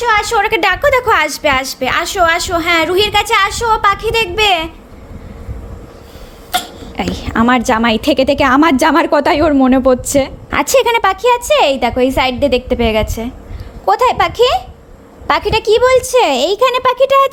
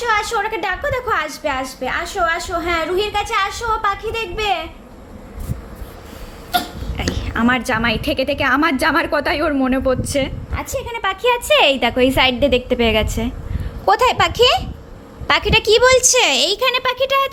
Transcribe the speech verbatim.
আসো, ওরাকে ডাকো, দেখো আসবে আসবে, আসো আসো। হ্যাঁ রুহির কাছে আসো, পাখি দেখবে। এই আমার জামাই থেকে থেকে আমার জামার কথাই ওর মনে পড়ছে। আছে এখানে পাখি আছে, এই দেখো এই সাইড দিয়ে দেখতে পেয়ে গেছে। কোথায় পাখি? পাখিটা কি বলছে? এইখানে পাখিটা